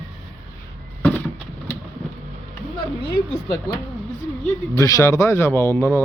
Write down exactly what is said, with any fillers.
Bunlar niye ıslak lan? Bizim niye dikkat? Dışarıda acaba ondan olabilir.